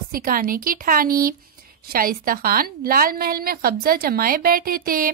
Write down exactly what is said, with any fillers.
सिखाने की ठानी। शाइस्ता खान लाल महल में कब्जा जमाए बैठे थे।